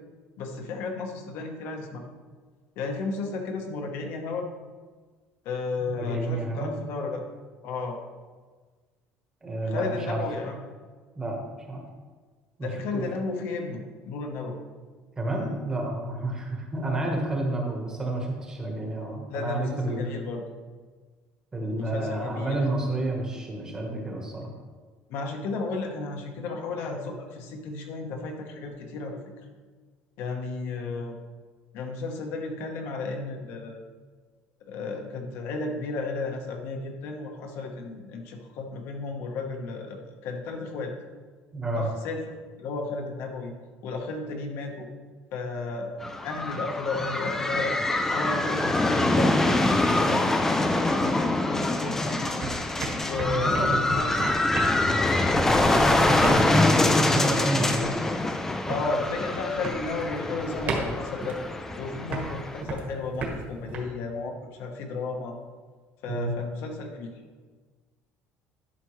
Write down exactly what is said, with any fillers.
بس في حاجات مصر السوداني كتير عايز اسمعها. يعني في مسلسل كده اسمه راجعين يا هوا. آه مش عارف راجعين انت يا عارفه هوا. ده ولا لا. اه. آه لا خالد مش النبوي عارف. يا عم. لا مش عارف. ده ما في خالد شفتوش النبوي وفي ابنه نور النبوي. كمان. لا انا عارف خالد نبوي بس انا ما شفتش راجعين يا هوا. لا انا ده يعني في مسلسل ال- جميل برضه. في مسلسل الاعمال جميل. المصريه مش مش قد كده الصراحه. ما عشان كده بقول لك، انا عشان كده بحاول ازقك في السكه دي شويه، انت فايتك حاجات كتير على فكره. يعني آه، المسلسل ده بيتكلم على ان ال- آه، كانت عيله كبيره، عيله ناس اغنياء جدا، وحصلت ان- انشقاقات ما بينهم، والراجل آه، كان ثلاث اخوات. اخ اه. سافر اللي هو خالد النبوي، والاخين التانيين ماتوا. فاهل الاخ ده واهل الاخ ده عرفوا يرجعوا و... اه الدنيا بتاعت خالد النبوي بيحكوا مثلا عن المسلسل ده، وفي مواقف بتحصل حلوه، مواقف كوميديه، مواقف مش عارف، فيه دراما. ف... فالمسلسل جميل.